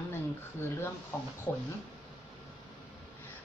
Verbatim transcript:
หนึ่งคือเรื่องของผล